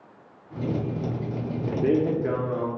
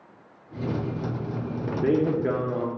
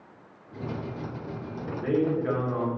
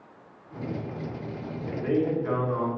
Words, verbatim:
They had gone off